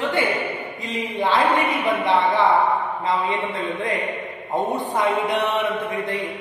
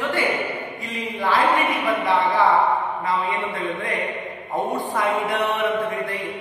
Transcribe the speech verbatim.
ಮತ್ತೆ ಇಲ್ಲಿ ಲಯಬಿಲಿಟಿ ಬಂದಾಗ ನಾವು ಏನಂತೇವೆ ಅಂದ್ರೆ ಔಟ್ಸೈಡರ್ ಅಂತ ಕರೀತೀವಿ.